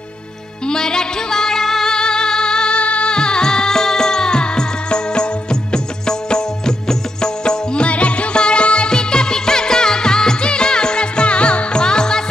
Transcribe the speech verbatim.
Marathwada